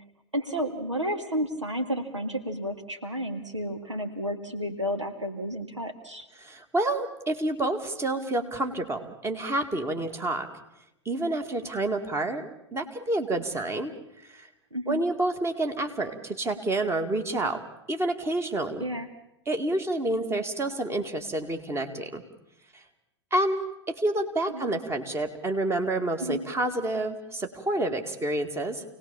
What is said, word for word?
And so, what are some signs that a friendship is worth trying to kind of work to rebuild after losing touch? Well, if you both still feel comfortable and happy when you talk, even after time apart, that can be a good sign. When Hmm. you both make an effort to check in or reach out, even occasionally, Yeah. it usually means there's still some interest in reconnecting. And if you look back on the friendship and remember mostly Mhm. positive, supportive experiences,